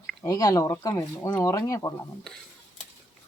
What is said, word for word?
എനിക്കല്ല ഉറക്കം വരുന്നു. ഒന്ന് ഉറങ്ങിയാൽ കൊള്ളാമെന്നുണ്ട്.